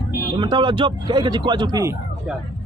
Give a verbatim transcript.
Memang tahu lah job, kayak gaji kuat job pi.